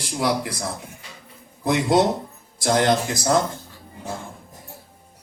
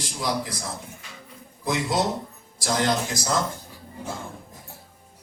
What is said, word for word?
यीशु आपके साथ है, कोई हो चाहे आपके साथ ना हो।